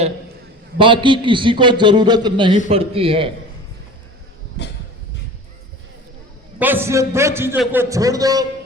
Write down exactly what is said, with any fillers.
बाकी किसी को जरूरत नहीं पड़ती है। बस ये दो चीजों को छोड़ दो।